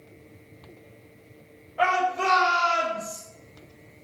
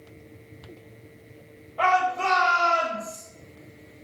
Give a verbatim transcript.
Advance!